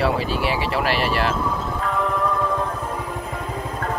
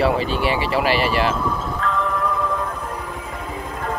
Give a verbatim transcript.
Cho người đi ngang cái chỗ này nha. Dạ.